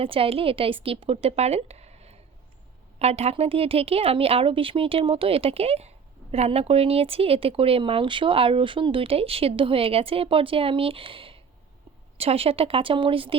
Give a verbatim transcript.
চাইলে এটা স্কিপ করতে পারেন। আর ঢাকনা দিয়ে ঢেকে আমি আরও বিশ মিনিটের মতো এটাকে রান্না করে নিয়েছি। এতে করে মাংস আর রসুন দুইটাই সিদ্ধ হয়ে গেছে। এ পর্যায়ে আমি ছয় সাতটা কাঁচামরিচ দিয়ে